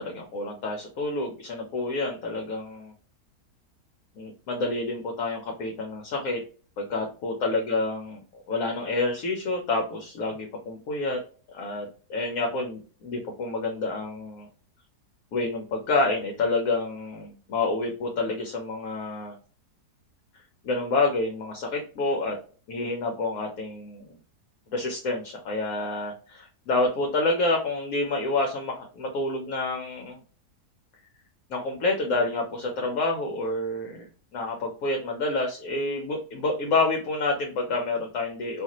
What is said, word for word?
talagang kulang tayo sa tulog, isa na po 'yan talagang hmm, madali din po tayong kapitan ng sakit pagka po talagang wala ng ehersisyo tapos lagi pa pong puyat at ayun nga po hindi pa po maganda ang way ng pagkain, eh, talagang mauuwi po talaga sa mga gano'ng bagay, mga sakit po at hihina po ang ating resistensya. Kaya dapat po talaga kung hindi maiwasang maka matulog ng ng kumpleto dahil nga po sa trabaho or nakakapagpuyat madalas, eh, bu iba ibawi po natin pagka meron tayong day off.